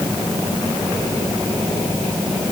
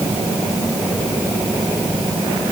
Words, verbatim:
(no speech)